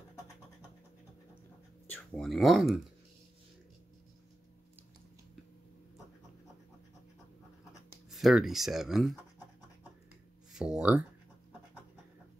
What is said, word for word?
twenty-one, thirty-seven, four,